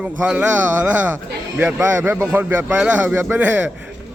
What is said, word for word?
มงคลแล้วนะเบียดไปเพชรมงคลเบียดไปแล้วเบียดไม่ได้